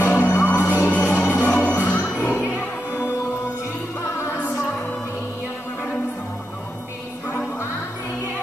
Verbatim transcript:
(no speech)